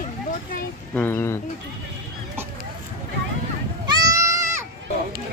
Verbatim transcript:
Hmm.